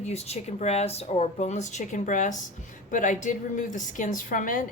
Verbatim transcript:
use chicken breast or boneless chicken breast, but I did remove the skins from it